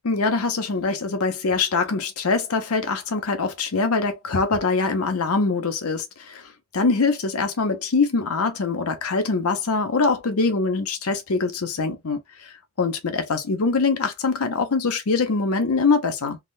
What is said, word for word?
Ja, da hast du schon recht. Also bei sehr starkem Stress, da fällt Achtsamkeit oft schwer, weil der Körper da ja im Alarmmodus ist. Dann hilft es erstmal mit tiefem Atem oder kaltem Wasser oder auch Bewegungen den Stresspegel zu senken. Und mit etwas Übung gelingt Achtsamkeit auch in so schwierigen Momenten immer besser.